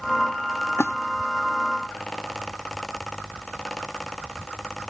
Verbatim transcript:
(no speech)